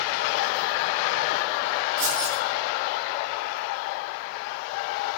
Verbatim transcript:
(no speech)